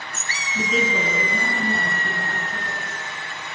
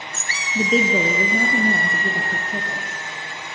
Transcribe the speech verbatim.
The big bowl was not long enough to give us success.